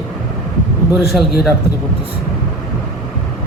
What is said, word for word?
বরিশাল গিয়ে ডাক্তারি পড়তেছি।